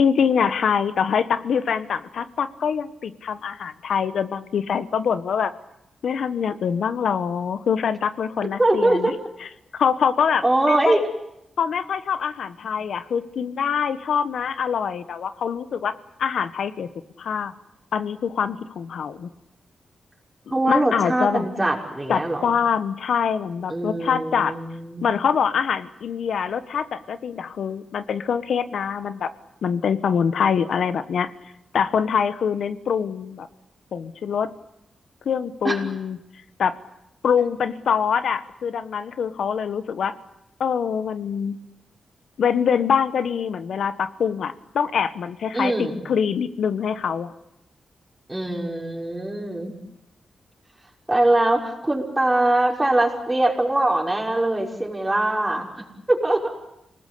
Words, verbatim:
จริงๆอ่ะไทยต่อให้ตักมีแฟนต่างชาติตักก็ยังติดทำอาหารไทยจนบางทีแฟนก็บ่นว่าแบบไม่ทำอย่างอื่นบ้างหรอคือแฟนตักเป็นคนรัสเซียนะเขาเขาก็แบบโอ้ไม่ยค่อยเขาไม่ค่อยชอบอาหารไทยอ่ะคือกินได้ชอบนะอร่อยแต่ว่าเขารู้สึกว่าอาหารไทยเสียสุขภาพอันนี้คือความคิดของเขาเพราะว่ามันรสอาจชาจะติแบมับนจัดอย่างจัเงี้ดยเหรอจ้านใช่เหมือนแบอืบรสชาติจัดเหมือนมเขาบอกอาหารอินเดียรสชาติจัดก็จริงแต่คือมันเป็นเครื่องเทศนะมันแบบมันเป็นสมุนไพรหรืออะไรแบบเนี้ยแต่คนไทยคือเน้นปรุงแบบผงชูรสเครื่องปรุงแบบปรุงเป็นซอสอ่ะคือดังนั้นคือเขาเลยรู้สึกว่า เออมันเว้นเว้นบ้างก็ดีเหมือนเวลาตักปรุงอ่ะต้องแอบมันคอืล้ายๆมติดคลีนนิดนึงให้เขาอะอืมแต่แล้วคุณตาแฟนรัสเซียต้องหล่อแน่เลยใช่ไหมล่ะ